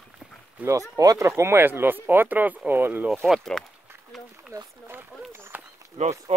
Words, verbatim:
Los otros, ¿cómo es? ¿Los otros o los otros? Los, los, los otros. Los